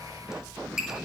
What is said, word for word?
(no speech)